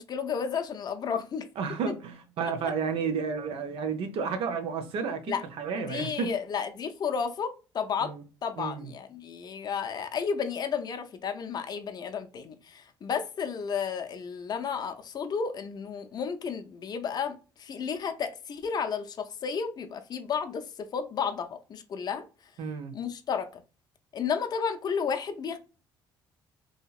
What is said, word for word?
كيلو جوازة عشان الأبراج. ف... ف يعني يعني دي بتبقى حاجة مؤثرة أكيد في لا الحياة دي يعني. لا دي خرافة. طبعا مم. طبعا مم. يعني أي بني آدم يعرف يتعامل مع أي بني آدم تاني. بس ال- اللي أنا أقصده إنه ممكن بيبقى في ليها تأثير على الشخصية، وبيبقى في بعض الصفات، بعضها مش كلها، مم. مشتركة. إنما طبعا كل واحد